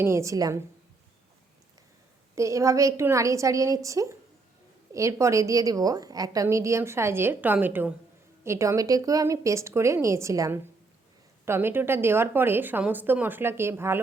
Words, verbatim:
নিয়েছিলাম। তো এভাবে একটু নাড়িয়ে চাড়িয়ে নিচ্ছি। এরপরে দিয়ে দেব একটা মিডিয়াম সাইজের টমেটো। এই টমেটোকেও আমি পেস্ট করে নিয়েছিলাম। টমেটোটা দেওয়ার পরে সমস্ত মশলাকে ভালো